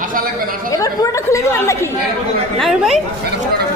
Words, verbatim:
এবার পুরোটা খুলে দিবেন নাকি নাইম ভাই?